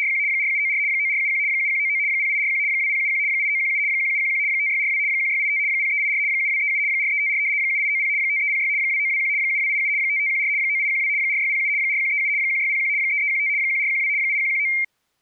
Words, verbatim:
(no speech)